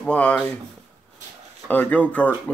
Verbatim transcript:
my uh, go-kart